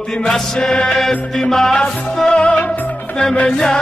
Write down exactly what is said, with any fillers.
Τι να σε ετοιμάσω δεν με νοιάζει.